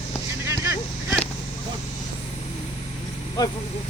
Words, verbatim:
Oh,